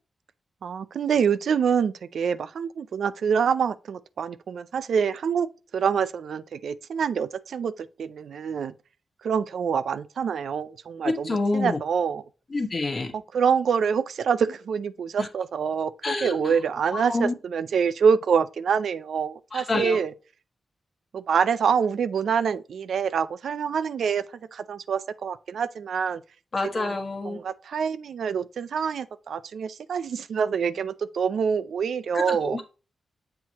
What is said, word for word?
아 근데 요즘은 되게 막 한국 문화 드라마 같은 것도 많이 보면 사실 한국 드라마에서는 되게 친한 여자친구들끼리는 그런 경우가 많잖아요, 정말 너무 그쵸. 친해서. 네네. 어 그런 거를 혹시라도 그분이 보셨어서 크게 오해를 안 어. 하셨으면 제일 좋을 것 같긴 하네요. 맞아요. 사실 뭐 말해서 "아 우리 문화는 이래."라고 설명하는 게 사실 가장 좋았을 것 같긴 하지만 지금 맞아요. 뭔가 타이밍을 놓친 상황에서 나중에 시간이 지나서 얘기하면 또 너무 그죠. 오히려